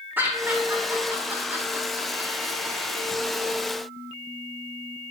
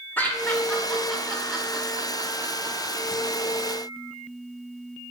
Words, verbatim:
(no speech)